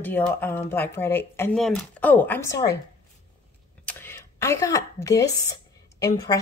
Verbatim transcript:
deal um, Black Friday. And then, oh, I'm sorry. I got this impressive